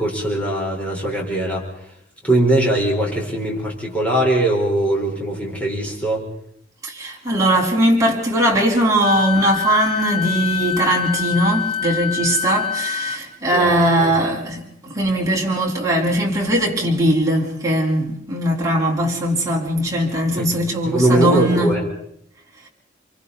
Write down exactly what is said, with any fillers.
corso della, della sua carriera. Tu invece hai qualche film in particolare o l'ultimo film che hai visto? Allora, film in particolare, beh, io sono una fan di Tarantino, del regista, eh, quindi mi piace molto, beh, il mio film preferito è Kill Bill, che è una trama abbastanza vincente, nel senso che c'è Volume questa uno o donna. due?